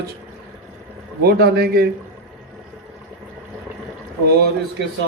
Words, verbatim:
वो डालेंगे और इसके साथ